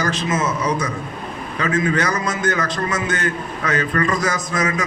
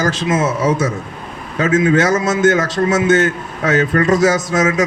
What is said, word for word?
Election అవుతారు. కాబట్టి ఇన్ని వేల మంది లక్షల మంది ఫిల్టర్ చేస్తున్నారంటే